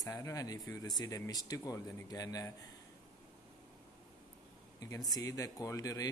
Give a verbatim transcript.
And if you receive a missed call, then you can uh, you can see the call duration.